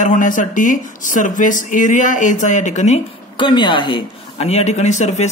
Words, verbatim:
होण्यासाठी surface area एचा या ठिकाणी कमी आहे आणि या ठिकाणी सरफेस